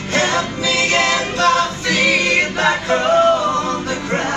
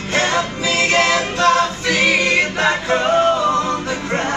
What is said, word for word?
Help me get my feet back on the ground.